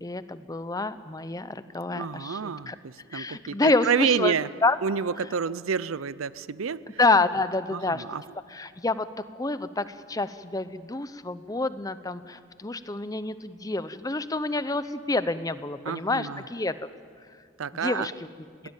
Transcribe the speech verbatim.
И это была моя роковая ошибка. А, то есть там какие-то Когда я услышала эту откровения у фразу него, которые он сдерживает, да, в себе? Да, да-да-да-да, что Ага. типа я вот такой, вот так сейчас себя веду свободно там, потому что у меня нету девушек, потому что у меня велосипеда не было, понимаешь, Ага. так и этот, Так, а девушки были.